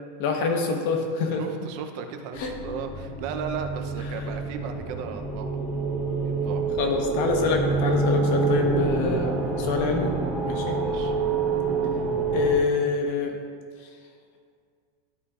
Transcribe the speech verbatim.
لو حامي السلطان. شفت شفت اكيد هنشوف اه. لا لا لا بس كان بقى فيه بعد كده اطباق بيطبعوا. خلاص تعالى اسالك تعالى اسالك سؤال طيب، آه، سؤال علمي. ماشي. ماشي. آه،